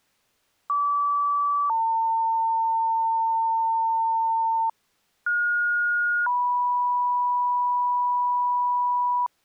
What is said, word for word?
(no speech)